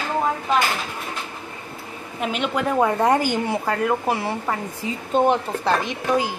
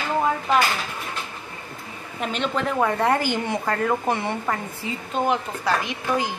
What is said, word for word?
un lugar para. También lo puedes guardar y mojarlo con un pancito tostadito y